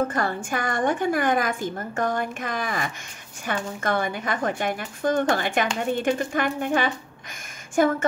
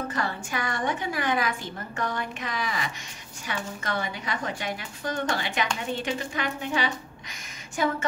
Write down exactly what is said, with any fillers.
ของชาวลัคนาราศีมังกรค่ะชาวมังกรนะคะหัวใจนักสู้ของอาจารย์นรีทุกๆท่านนะคะชาวมังกร